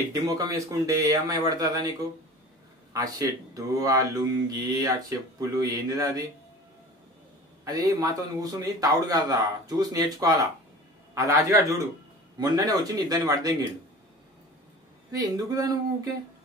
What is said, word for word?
ఎడ్డి ముఖం వేసుకుంటే ఏ అమ్మాయి పడుతుందా నీకు? ఆ షర్టు, ఆ లుంగి, ఆ చెప్పులు ఏందిదా అది? అది మాతో కూర్చుని తావుడు కాదా, చూసి నేర్చుకోవాలా. ఆ రాజుగారు చూడు మొన్ననే వచ్చి నీ ఇద్దరిని వడదెంగిండు. ఎందుకుదా నువ్వు ఊకే